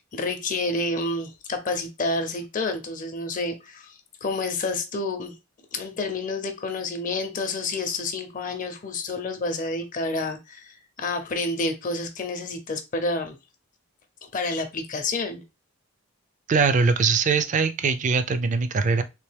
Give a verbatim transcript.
requiere mm, capacitarse y todo. Entonces, no sé, ¿cómo estás tú en términos de conocimientos o si estos cinco años justo los vas a dedicar a, a aprender cosas que necesitas para, para la aplicación? Claro, lo que sucede está en que yo ya terminé mi carrera